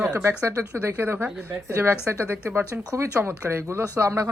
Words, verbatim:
ওকে back সাইডটা একটু দেখিয়ে দাও ভাই। এই যে ব্যাক সাইডটা দেখতে পাচ্ছেন খুবই চমৎকার এগুলো। সো আমরা